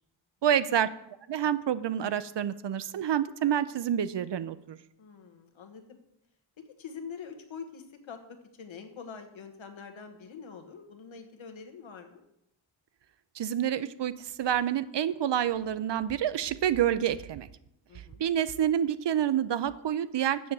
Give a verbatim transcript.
Bu egzersizlerle hem programın araçlarını tanırsın hem de temel çizim becerilerin oturur. Hımm, anladım. Peki çizimlere üç boyut hissi katmak için en kolay yöntemlerden biri ne olur? Bununla ilgili önerin var mı? Çizimlere üç boyut hissi vermenin en kolay yollarından biri ışık ve gölge eklemek. Hı hı. Bir nesnenin bir kenarını daha koyu, diğer